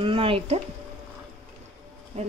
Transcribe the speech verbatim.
നന്നായിട്ട്